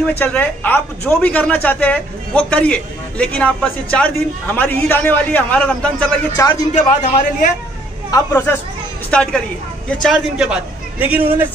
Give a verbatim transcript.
में चल रहे हैं, आप जो भी करना चाहते हैं वो करिए, लेकिन आप बस ये चार दिन, हमारी ईद आने वाली है, हमारा रमजान चल रहा है, ये चार दिन के बाद हमारे लिए आप प्रोसेस स्टार्ट करिए, ये चार दिन के बाद। लेकिन उन्होंने